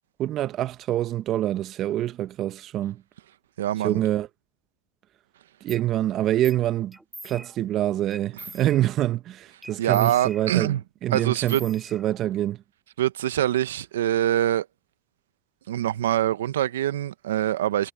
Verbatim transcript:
hundertachttausend Dollar, das ist ja ultra krass schon. Ja, Mann. Junge, irgendwann, aber irgendwann platzt die Blase, ey. Irgendwann, das kann nicht Ja, so weiter, in also dem es wird, Tempo nicht so weitergehen. es wird sicherlich äh, nochmal runtergehen, äh, aber ich